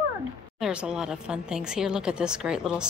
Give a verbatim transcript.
There's a lot of fun things here. Look at this great little